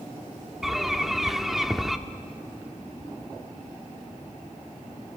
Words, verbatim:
(no speech)